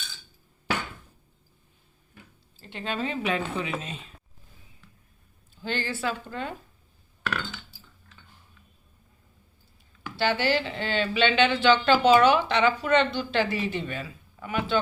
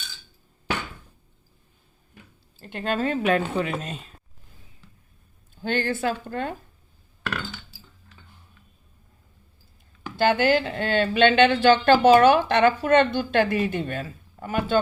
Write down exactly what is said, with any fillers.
এটাকে আমি ব্লেন্ড করে নিই। হয়ে গেছে আপুরা। যাদের ব্লেন্ডারের জগটা বড় তারা পুরো দুধটা দিয়ে দিবেন। আমার জগ